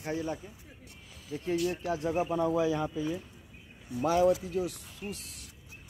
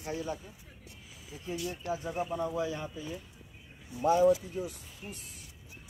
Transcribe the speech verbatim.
दिखाइए लाके। देखिए ये क्या जगह बना हुआ है यहाँ पे, ये मायावती जो सुस